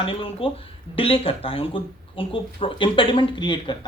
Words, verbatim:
आने में उनको डिले करता है, उनको उनको इम्पेडिमेंट क्रिएट करता है।